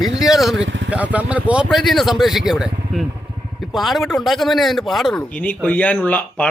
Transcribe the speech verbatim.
വില്ലേറെ നമ്മുടെ കോപ്പറേറ്റീവിനെ സംരക്ഷിക്കുക ഇവിടെ. ഈ പാടുപെട്ട് ഉണ്ടാക്കുന്നതിനെ അതിന്റെ പാടുള്ളൂ. ഇനി കൊയ്യാനുള്ള